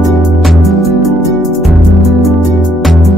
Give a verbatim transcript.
(no speech)